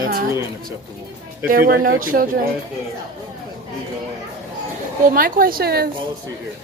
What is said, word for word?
That's uh, really unacceptable. If there were no children. The, the, uh, well, my question is. Policy here.